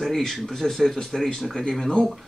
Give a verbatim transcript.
старейшин, председатель Совета старейшин Академии наук,